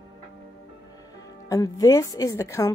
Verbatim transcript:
And this is the company